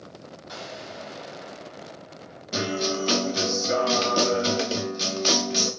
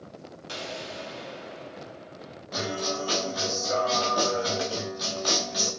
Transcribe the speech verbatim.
(no speech)